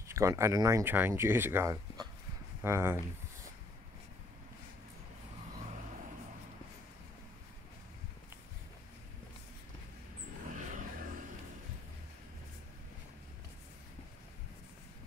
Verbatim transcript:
It's got had a name change years ago. Um,